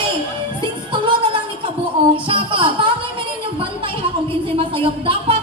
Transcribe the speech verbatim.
Since tulo na lang ni kabuok, siya pa, bagay man ninyong bantay ha kung kinsi masayop, dapat